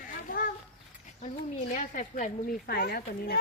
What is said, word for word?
มันไม่มีแล้วใส่เกลือนมันมีไฟแล้วตัวนี้นะ